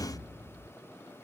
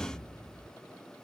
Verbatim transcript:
(no speech)